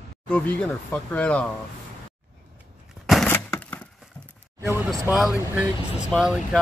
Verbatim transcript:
Go vegan or fuck right off. Yeah, with the smiling pigs, the smiling cows.